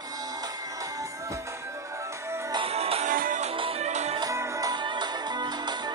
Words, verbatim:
(no speech)